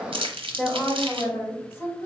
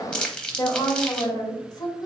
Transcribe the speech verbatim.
There are, however, some